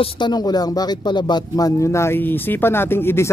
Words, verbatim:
Tanong ko lang, bakit pala Batman yung naisipan nating i-design